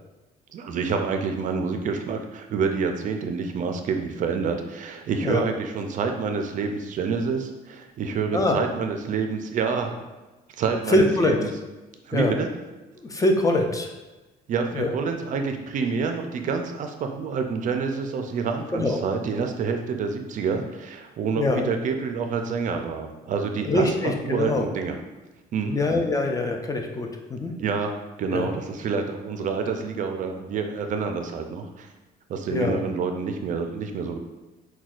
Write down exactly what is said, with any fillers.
Also ich habe eigentlich meinen Musikgeschmack über die Jahrzehnte nicht maßgeblich verändert. Ich höre Ja. eigentlich schon Zeit meines Lebens Genesis. Ich höre Zeit Ah. meines Lebens, ja, Zeit Phil meines Collins. Lebens. Wie Ja. bitte? Phil Collins. Ja, Phil Ja. Collins eigentlich primär noch die ganz Asbach uralten Genesis aus ihrer Genau. Anfangszeit, die erste Hälfte der siebziger, wo noch Ja. Peter Gabriel noch als Sänger war. Also die Richtig, Asbach uralten genau. Dinger. Mhm. Ja, ja, ja, ja, kenne ich gut. Mhm. Ja, genau. Ja. Das ist vielleicht auch unsere Altersliga oder wir erinnern das halt noch, was den Ja. jüngeren Leuten nicht mehr, nicht mehr so